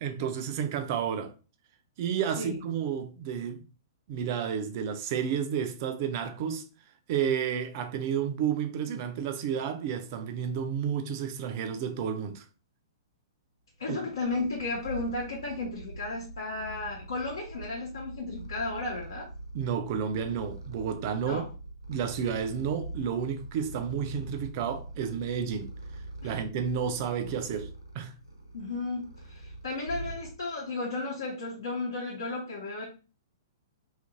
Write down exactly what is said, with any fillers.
Entonces es encantadora. Y así Sí. como de, mira, desde las series de estas de narcos, eh, ha tenido un boom impresionante la ciudad y están viniendo muchos extranjeros de todo el mundo. Eso que también te quería preguntar, ¿qué tan gentrificada está? Colombia en general está muy gentrificada ahora, ¿verdad? No, Colombia no, Bogotá no, ¿No? las ciudades no, lo único que está muy gentrificado es Medellín. La gente no sabe qué hacer. Ujú. También había visto, digo, yo no sé, yo, yo, yo, yo lo que veo